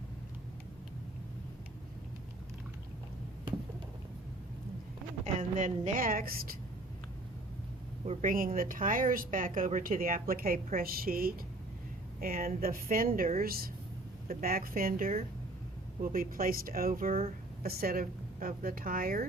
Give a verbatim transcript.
And then next, we're bringing the tires back over to the applique press sheet, and the fenders, the back fender, will be placed over a set of, of the tires.